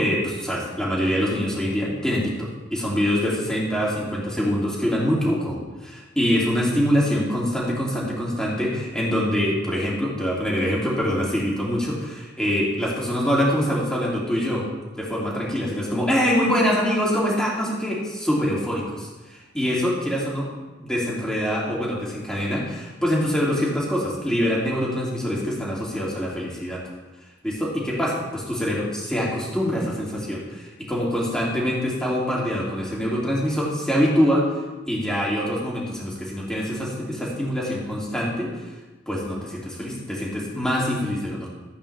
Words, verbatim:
Eh, pues, sabes, la mayoría de los niños hoy en día tienen TikTok y son videos de sesenta a cincuenta segundos que duran muy poco. Y es una estimulación constante, constante, constante, en donde, por ejemplo, te voy a poner el ejemplo, perdona si grito mucho, eh, las personas no hablan como estamos hablando tú y yo, de forma tranquila, sino es como, ¡hey, muy buenas amigos, ¿cómo están? No sé qué, súper eufóricos. Y eso, quieras o no, desenreda o bueno, desencadena, pues en tu cerebro ciertas cosas, liberan neurotransmisores que están asociados a la felicidad. ¿Listo? ¿Y qué pasa? Pues tu cerebro se acostumbra a esa sensación y como constantemente está bombardeado con ese neurotransmisor, se habitúa y ya hay otros momentos en los que si no tienes esa, esa estimulación constante, pues no te sientes feliz, te sientes más infeliz de lo normal.